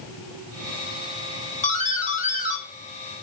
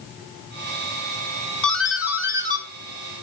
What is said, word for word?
(no speech)